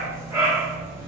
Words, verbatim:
(no speech)